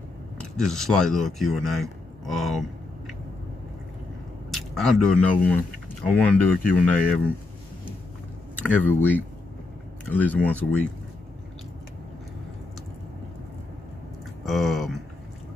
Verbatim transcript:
just a slight little Q and A. Um, I'll do another one. I want to do a Q and A every every week, at least once a week. Um,